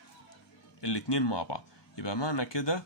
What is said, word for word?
الاتنين مع بعض. يبقى معنى كده